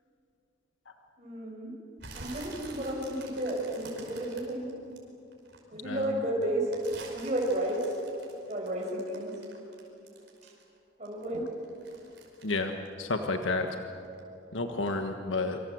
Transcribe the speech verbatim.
Mhm. Anladım. People don't seem to do it. Do you do anything? When you, like, go Um to base, do you, like, race? You like racing games? Probably? Yeah, stuff like that. No corn, but